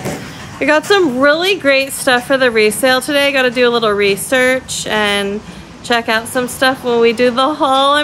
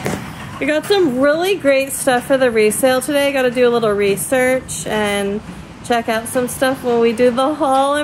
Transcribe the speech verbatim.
I got some really great stuff for the resale today. I got to do a little research and check out some stuff when we do the haul.